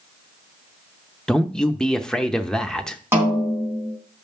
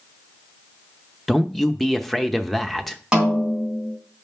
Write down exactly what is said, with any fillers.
Don't you be afraid of that.